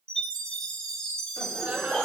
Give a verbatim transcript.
(no speech)